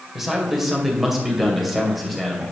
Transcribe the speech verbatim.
Decidedly something must be done to silence this animal.